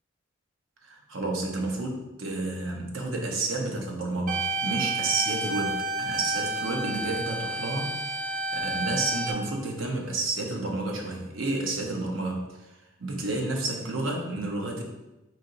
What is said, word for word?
خلاص انت المفروض آه، تاخد الاساسيات بتاعت البرمجه، مش اساسيات الويب. انا اساسيات الويب انت كده كده هتروح لها. آه، بس انت المفروض تهتم باساسيات البرمجه شويه. ايه اساسيات البرمجه؟ بتلاقي نفسك لغه من اللغات